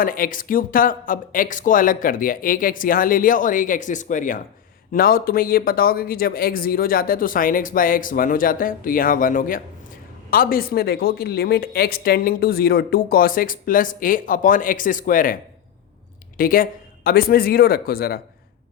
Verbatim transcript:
X cube था, अब x को अलग कर दिया, एक एक्स यहाँ ले लिया और एक एक्स स्क्वायर यहाँ। नाउ तुम्हें ये पता होगा कि जब एक्स जीरो जाता है तो sine x bye x one हो जाता है, तो यहाँ वन हो गया। अब इसमें देखो कि limit x tending to zero to cos x plus A upon x square है, ठीक है। अब इसमें जीरो रखो ज़रा,